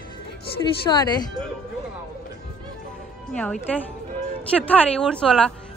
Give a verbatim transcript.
Surișoare. Ia uite. Ce tare e ursul ăla.